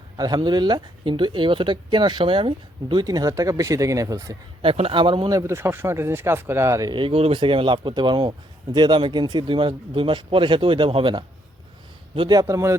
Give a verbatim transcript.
আলহামদুলিল্লাহ। কিন্তু এই বছরটা কেনার সময় আমি দুই তিন হাজার টাকা বেশি দিয়ে কিনে ফেলছি। এখন আমার মনের ভিতরে সবসময় একটা জিনিস কাজ করে, আরে এই গরু বেচে আমি লাভ করতে পারবো, যে দামে কিনছি দুই মাস দুই মাস পরে সাথে ওই দাম হবে না। যদি আপনার মনে